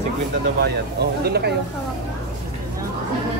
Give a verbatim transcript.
fifty na bayan. Oh, doon na kayo.